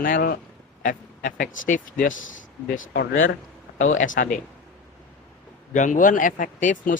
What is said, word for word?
Renal Affective Disorder atau S A D. Gangguan afektif